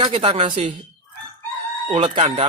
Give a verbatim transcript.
kita ngasih ulet kandang